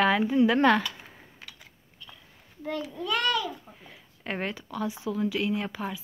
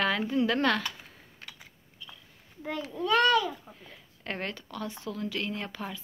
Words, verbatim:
Beğendin değil mi? Ben ne yapabilirim? Evet, hasta olunca iğne yaparsın.